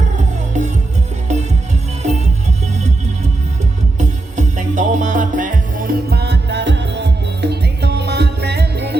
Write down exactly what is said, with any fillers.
แต่งโตมาแปลงหุ่นปานดาวแต่งโตมาแปลงหุ่น